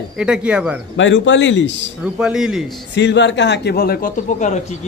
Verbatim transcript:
এটা কি আবার ভাই? রূপালী ইলিশ। রূপালী ইলিশ সিলভার কাহাকে বলে, কত প্রকার কি কি